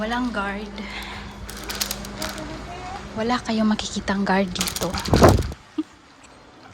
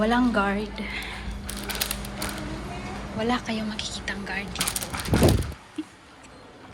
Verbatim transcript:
Walang guard. Wala kayong makikitang guard dito.